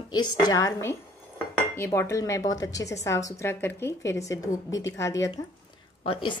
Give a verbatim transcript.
इस जार में, ये बॉटल मैं बहुत अच्छे से साफ सुथरा करके फिर इसे धूप भी दिखा दिया था, और इस